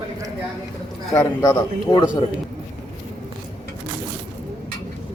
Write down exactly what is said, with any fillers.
sir दादा थोडं sir